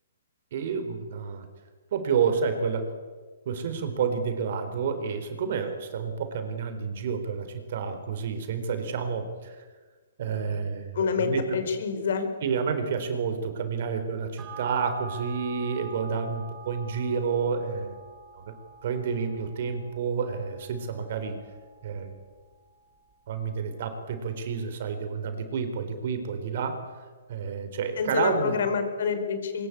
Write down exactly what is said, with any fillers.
E, una proprio sai quel quel senso un po' di degrado e siccome stavo un po' camminando in giro per la città così, senza diciamo, ehm, Una una meta meta precisa? sì, a me mi piace molto camminare per la città così e guardarmi un po' in giro, ehm, prendere il mio tempo, ehm, senza magari, ehm, farmi delle tappe precise, sai, devo andar di qui, poi di qui, poi di là, ehm, cioè Senza una calare un programmazione